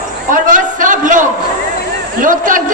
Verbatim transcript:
और वो सब लोग लोकतंत्र